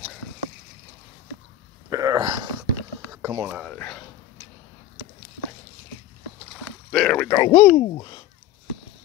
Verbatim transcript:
Come on out of there. There we go. Woo!